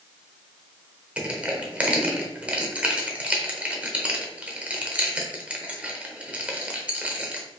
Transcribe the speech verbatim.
(no speech)